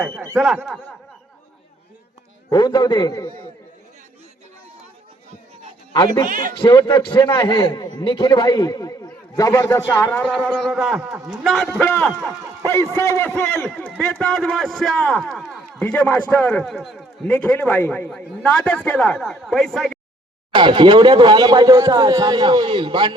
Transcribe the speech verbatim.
चला होऊन जाऊ दे. अगदी शेवटचा क्षण आहे. निखिल भाई जबरदस्त नाद फेडा पैसा वसूल बेताज बादशाह डीजे मास्टर निखिल भाई नादच केला पैसा एवढ्यात व्हायला पाहिजे होता.